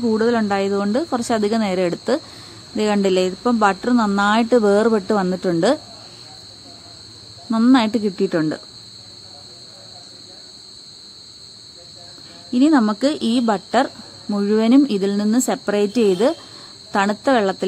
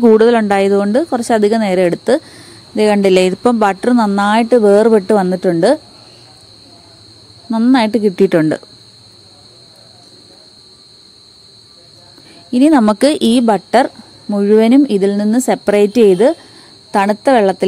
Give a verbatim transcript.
കൂടുതലുണ്ടായതുകൊണ്ട് കുറച്ചധികം നേരം എടുത്ത്. ഇത് കണ്ടില്ലേ, ഇതിപ്പം ബട്ടർ നന്നായിട്ട് വേർപെട്ട് വന്നിട്ടുണ്ട്, നന്നായിട്ട് കിട്ടിയിട്ടുണ്ട്. ഇനി നമുക്ക് ഈ ബട്ടർ മുഴുവനും ഇതിൽ നിന്ന് സെപ്പറേറ്റ് ചെയ്ത് തണുത്ത വെള്ളത്തിൽ